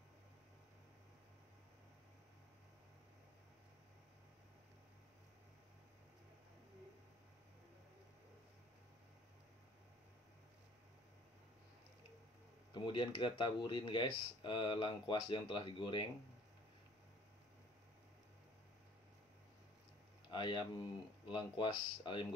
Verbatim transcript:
Kemudian kita taburin guys eh, lengkuas yang telah digoreng, ayam lengkuas ayam